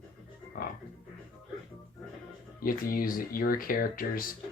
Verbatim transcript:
Wow. You have to use your character's